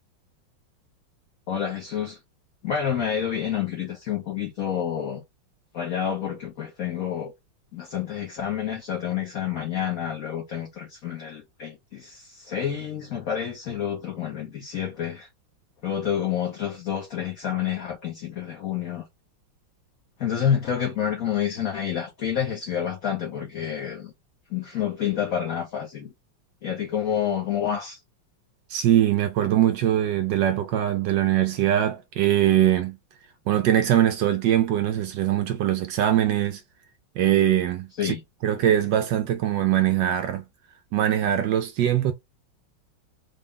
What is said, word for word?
Hola Jesús. Bueno, me ha ido bien, aunque ahorita estoy un poquito rayado porque pues tengo bastantes exámenes. O sea, tengo un examen mañana, luego tengo otro examen el veintiséis, me parece, luego otro como el veintisiete. Luego tengo como otros dos, tres exámenes a principios de junio. Entonces me tengo que poner, como dicen ahí, las pilas y estudiar bastante porque no pinta para nada fácil. ¿Y a ti cómo, cómo vas? Sí, me acuerdo mucho de, de la época de la universidad. Eh, uno tiene exámenes todo el tiempo y uno se estresa mucho por los exámenes. Eh, sí, Sí. creo que es bastante como de manejar, manejar los tiempos